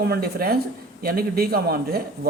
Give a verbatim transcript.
common difference यानी कि D का मान जो है